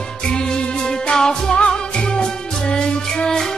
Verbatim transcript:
一道黄昏冷沉。